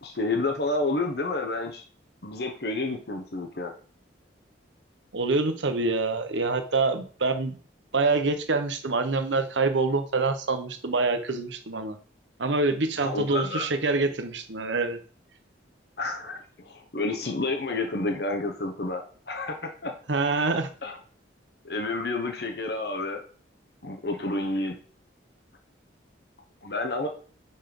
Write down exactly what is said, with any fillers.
Şehirde falan oluyor değil mi? Ben hiç- biz hep köyde gitmiştik ya. Oluyordu tabii ya. Ya hatta ben bayağı geç gelmiştim. Annemler kayboldum falan sanmıştı. Bayağı kızmıştım bana. Ama öyle bir Ha, çanta o dolusu kadar. şeker getirmiştim. Evet. Böyle sırtlayıp mı getirdin kanka sırtına? Ha. Evin bir yıllık şekeri abi. Oturun yiyin. Ben ama